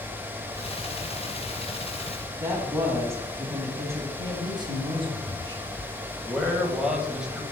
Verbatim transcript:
That was within the interconnected noise range. Where was Mister